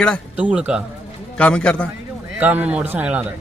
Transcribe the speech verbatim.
ਕਿਹੜਾ ਧੂਲਕਾ ਕੰਮ ਹੀ ਕਰਦਾ ਕੰਮ ਮੋਟਰਸਾਈਕਲਾਂ ਦਾ